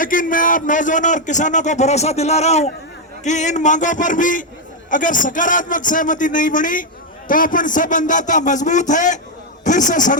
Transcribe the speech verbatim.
लेकिन मैं आप नौजवानों और किसानों को भरोसा दिला रहा हूं कि इन मांगों पर भी अगर सकारात्मक सहमति नहीं बनी तो अपन सब अंदाता मजबूत है, फिर से